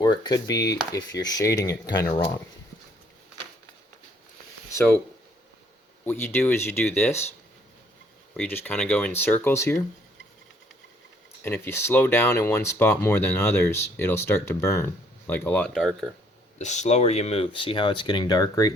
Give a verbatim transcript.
or it could be if you're shading it kind of wrong. So what you do is you do this, where you just kind of go in circles here, and if you slow down in one spot more than others, it'll start to burn like a lot darker. The slower you move, see how it's getting dark right